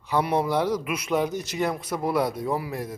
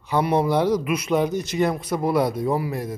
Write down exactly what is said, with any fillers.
hammomlarda, dushlarda ichiga ham qilsa bo'ladi, yonmaydi.